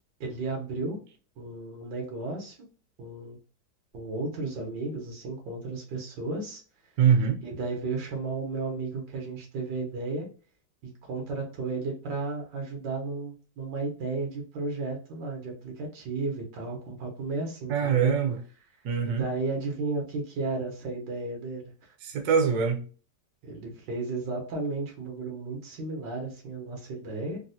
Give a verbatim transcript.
Ele abriu um negócio com, com outros amigos, assim, com outras pessoas. Uhum. E daí veio chamar o meu amigo que a gente teve a ideia e contratou ele para ajudar num, numa ideia de projeto lá, de aplicativo e tal, com um papo meio assim também. Caramba. E Uhum. daí adivinha o que que era essa ideia dele? Você tá zoando. Ele fez exatamente um bagulho muito similar, assim, à nossa ideia.